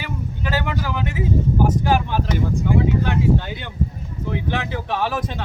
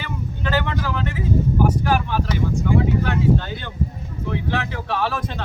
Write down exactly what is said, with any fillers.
ఇక్కడ ఏమంటున్నాం అనేది ఫస్ట్ కార్ మాత్రమే. కాబట్టి ఇట్లాంటి ధైర్యం, సో ఇట్లాంటి ఒక ఆలోచన